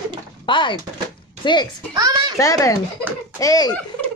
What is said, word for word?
five, six, seven, eight,